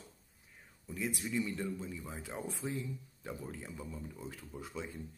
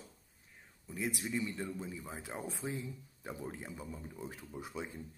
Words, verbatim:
Und jetzt will ich mich darüber nicht weiter aufregen, da wollte ich einfach mal mit euch drüber sprechen.